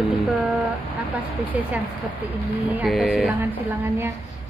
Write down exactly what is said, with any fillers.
tipe apa spesies yang seperti ini, okay. Atau silangan-silangannya